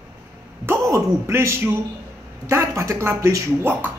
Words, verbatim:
God will bless you that particular place you work.